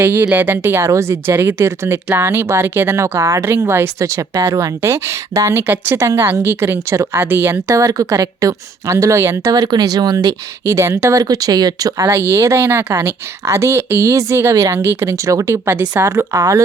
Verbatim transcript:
చెయ్యి, లేదంటే ఆ రోజు ఇది జరిగి తీరుతుంది ఇట్లా అని వారికి ఏదైనా ఒక ఆర్డరింగ్ వాయిస్తో చెప్పారు అంటే దాన్ని ఖచ్చితంగా అంగీకరించరు. అది ఎంతవరకు కరెక్టు, అందులో ఎంతవరకు నిజం ఉంది, ఇది ఎంతవరకు చేయొచ్చు, అలా ఏదైనా కానీ అది ఈజీగా వీరు అంగీకరించరు. ఒకటి పదిసార్లు ఆలో